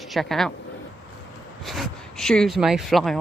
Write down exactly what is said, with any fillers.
check out. Shoes may fly off.